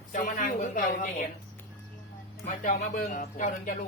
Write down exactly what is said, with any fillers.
เจ้ามานั่งเบิ่งเจ้าถึงจะเห็นมาเจ้ามาเบิ่งเจ้าถึงจะรู้